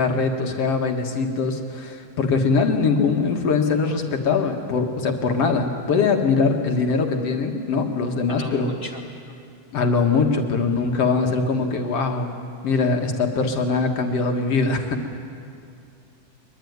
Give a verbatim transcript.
retos, que haga bailecitos, porque al final ningún influencer es respetado, por, o sea, por nada. Puede admirar el dinero que tienen, ¿no? Los A demás, lo pero mucho. a lo mucho, pero nunca van a ser como que, wow, mira, esta persona ha cambiado mi vida.